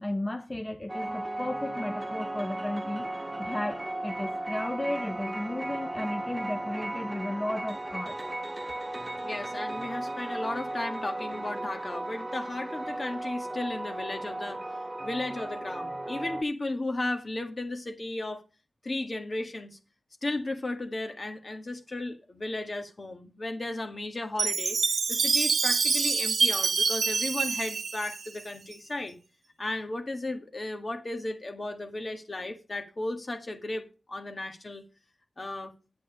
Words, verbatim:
I must say that it is the perfect metaphor for the country, that it is crowded, it is moving, and it is decorated with a lot of art. Yes, and we have spent a lot of time talking about Dhaka, but the heart of the country is still in the village of the village or the gram. Even people who have lived in the city of three generations still prefer to their an- ancestral village as home. When there's a major holiday, the city is practically empty out because everyone heads back to the countryside. And what is it? Uh, what is it about the village life that holds such a grip on the national? Uh,